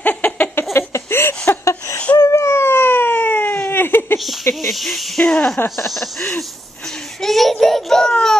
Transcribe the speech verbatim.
Hooray! Yeah.